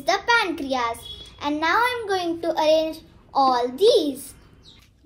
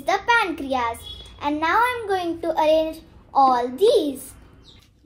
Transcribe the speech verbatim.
the pancreas. And now I am going to arrange all these.